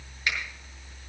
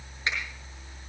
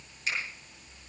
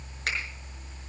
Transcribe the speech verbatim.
(no speech)